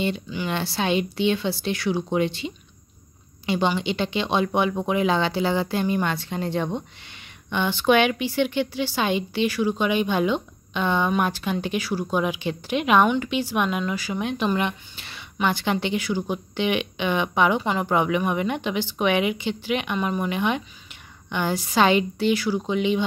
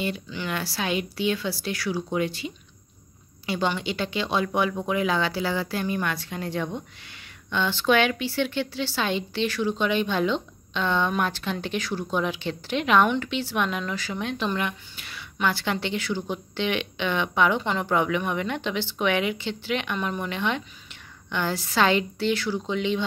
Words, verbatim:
এর সাইড দিয়ে ফার্স্টে শুরু করেছি এবং এটাকে অল্প অল্প করে লাগাতে লাগাতে আমি মাঝখানে যাব। স্কোয়ার পিসের ক্ষেত্রে সাইড দিয়ে শুরু করাই ভালো মাঝখান থেকে শুরু করার ক্ষেত্রে। রাউন্ড পিস বানানোর সময় তোমরা মাঝখান থেকে শুরু করতে পারো, কোনো প্রবলেম হবে না। তবে স্কোয়ারের ক্ষেত্রে আমার মনে হয় সাইড দিয়ে শুরু করলেই